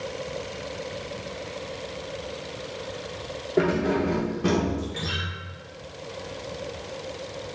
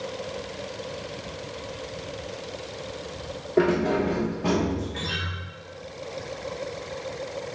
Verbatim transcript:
(no speech)